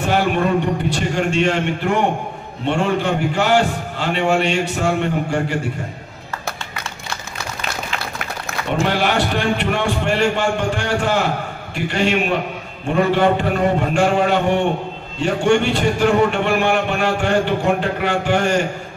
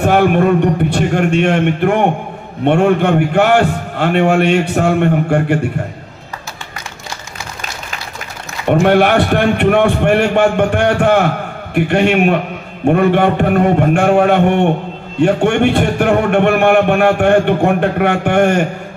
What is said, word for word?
साल मरोल को पीछे कर दिया है मित्रों। मरोल का विकास आने वाले एक साल में हम करके दिखाएं। और मैं लास्ट टाइम चुनाव से पहले एक बात बताया था कि कहीं मरोल गावठन हो, भंडारवाड़ा हो या कोई भी क्षेत्र हो, डबल माला बनाता है तो कॉन्ट्रैक्टर आता है,